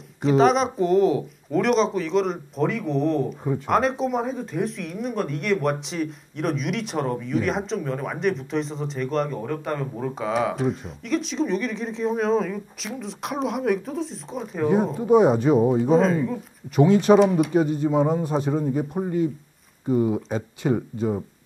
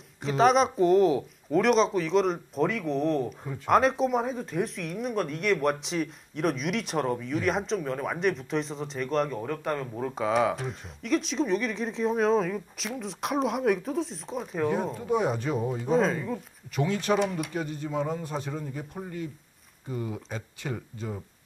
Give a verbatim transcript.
그... 따갖고 오려갖고 이거를 버리고 그렇죠. 안에 것만 해도 될 수 있는 건 이게 마치 이런 유리처럼 유리 네. 한쪽 면에 완전히 붙어 있어서 제거하기 어렵다면 모를까. 그렇죠. 이게 지금 여기 이렇게 이렇게 하면 이거 지금도 칼로 하면 이거 뜯을 수 있을 것 같아요. 예, 뜯어야죠. 이거는 네, 이거... 종이처럼 느껴지지만은 사실은 이게 폴리 그 에틸 저